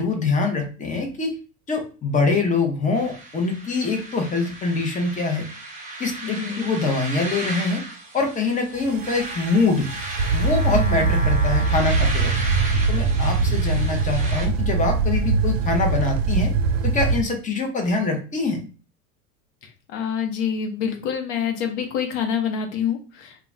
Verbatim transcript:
वो ध्यान रखते हैं कि जो बड़े लोग हों, उनकी एक तो हेल्थ कंडीशन क्या है, किस तरीके की वो दवाइयाँ ले रहे हैं, और कहीं न कहीं उनका एक मूड, वो बहुत मैटर करता है खाना खाते वक़्त। तो मैं आपसे जानना चाहता हूँ कि जब आप कभी भी कोई खाना बनाती हैं, तो क्या इन सब चीज़ों का ध्यान रखती हैं? अ, जी, बिल्कुल, मैं जब भी कोई खाना बनाती हूँ,